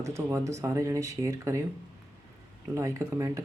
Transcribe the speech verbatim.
ਵੱਧ ਤੋਂ ਵੱਧ ਸਾਰੇ ਜਣੇ ਸ਼ੇਅਰ ਕਰਿਓ, ਲਾਈਕ ਕਮੈਂਟ